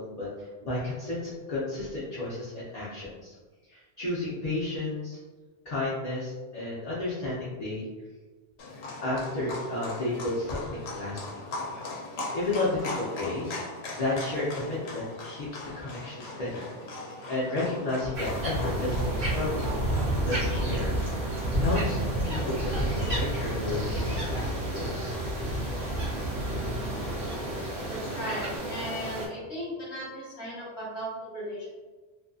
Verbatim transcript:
but by consist- consistent choices and actions. Choosing patience, kindness, and understanding day after uh, they build something lasting. Even on difficult days, that shared commitment keeps the connection steady, and recognizing that effort doesn't always start with someone who doesn't care helps people see the picture in the relationship. That's right. And I think another sign of a healthy relationship